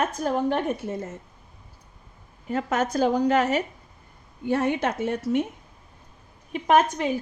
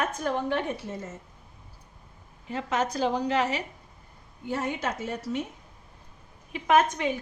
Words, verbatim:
पाच लवंगा घेतलेल्या आहेत. ह्या पाच लवंगा आहेत, ह्याही टाकल्यात मी. ही पाच वेल